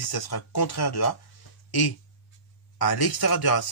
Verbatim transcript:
ça sera contraire de A. Et à l'extérieur de A,